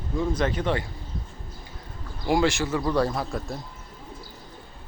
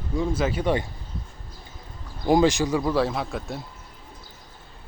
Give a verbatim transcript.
Buyurun Zeki dayı. on beş yıldır buradayım hakikaten.